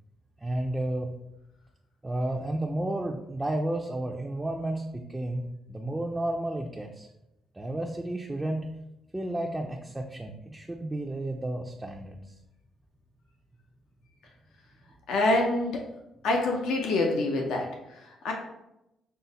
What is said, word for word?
And uh, uh, and the more diverse our environments became, the more normal it gets. Diversity shouldn't feel like an exception; it should be the the standards. And I completely agree with that.